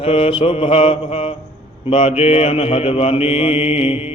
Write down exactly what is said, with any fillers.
ਸ਼ੁਭ ਬਾਜੇ ਅਨਹਦ ਬਾਨੀ।